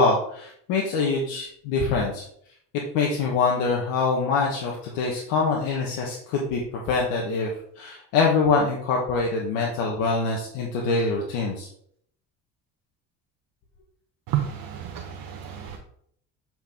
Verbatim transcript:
talk makes a huge difference. It makes me wonder how much of today's common illnesses could be prevented if everyone incorporated mental wellness into daily routines.